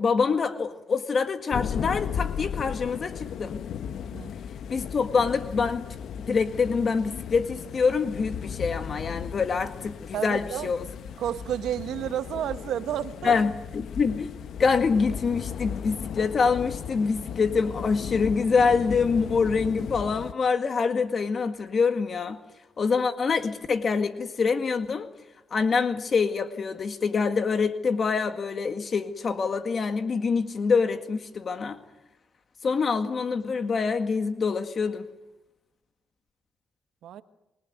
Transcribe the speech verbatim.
Babam da o, o sırada çarşıdaydı, tak diye karşımıza çıktı. Biz toplandık, ben direkt dedim ben bisiklet istiyorum, büyük bir şey ama yani böyle artık güzel evet, bir şey olsun. Koskoca elli lirası var Sedan. Evet. Kanka gitmiştik, bisiklet almıştık, bisikletim aşırı güzeldi, mor rengi falan vardı, her detayını hatırlıyorum ya. O zamanlar iki tekerlekli süremiyordum. Annem şey yapıyordu işte, geldi öğretti, baya böyle şey çabaladı yani, bir gün içinde öğretmişti bana. Sonra aldım onu, böyle bayağı gezip dolaşıyordum. Vay.